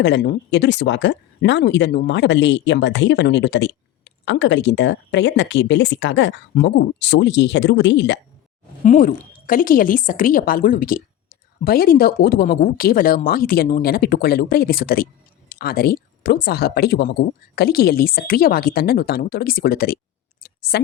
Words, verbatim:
ಗಳನ್ನು ಎದುರಿಸುವಾಗ ನಾನು ಇದನ್ನು ಮಾಡಬಲ್ಲೆ ಎಂಬ ಧೈರ್ಯವನ್ನು ನೀಡುತ್ತದೆ. ಅಂಕಗಳಿಗಿಂತ ಪ್ರಯತ್ನಕ್ಕೆ ಬೆಲೆ ಸಿಕ್ಕಾಗ ಮಗು ಸೋಲಿಗೆ ಹೆದರುವುದೇ ಇಲ್ಲ. ಮೂರು. ಕಲಿಕೆಯಲ್ಲಿ ಸಕ್ರಿಯ ಪಾಲ್ಗೊಳ್ಳುವಿಕೆ. ಭಯದಿಂದ ಓದುವ ಮಗು ಕೇವಲ ಮಾಹಿತಿಯನ್ನು ನೆನಪಿಟ್ಟುಕೊಳ್ಳಲು ಪ್ರಯತ್ನಿಸುತ್ತದೆ. ಆದರೆ ಪ್ರೋತ್ಸಾಹ ಪಡೆಯುವ ಮಗು ಕಲಿಕೆಯಲ್ಲಿ ಸಕ್ರಿಯವಾಗಿ ತನ್ನನ್ನು ತಾನು ತೊಡಗಿಸಿಕೊಳ್ಳುತ್ತದೆ.